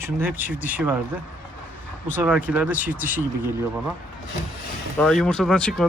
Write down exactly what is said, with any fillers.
Şunda hep çift dişi verdi. Bu seferkiler de çift dişi gibi geliyor bana. Daha yumurtadan çıkmadı.